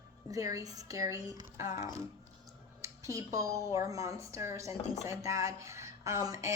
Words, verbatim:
very scary um, people or monsters and things like that. Um, and